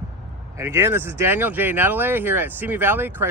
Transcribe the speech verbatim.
And again, this is Daniel J. Nadale here at Simi Valley Chrysler